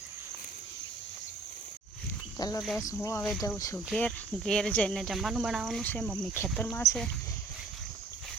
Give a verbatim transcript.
ચાલો બસ હું હવે જાઉં છું ઘેર ઘેર જઈને જમવાનું બનાવવાનું છે. મમ્મી ખેતરમાં છે